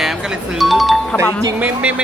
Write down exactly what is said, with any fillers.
แอมก็เลยซื้อแต่จริงๆไม่ไม่